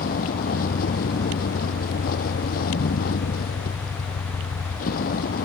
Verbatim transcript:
(no speech)